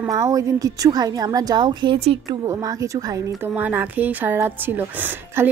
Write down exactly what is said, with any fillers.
মাও ওই দিন কিচ্ছু খায়নি, আমরা যাও খেয়েছি একটু, মা কিছু খায়নি। তো মা না খেয়েই সারা রাত ছিল, খালি